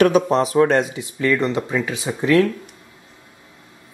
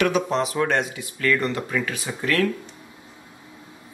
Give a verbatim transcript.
Enter the password as displayed on the printer screen.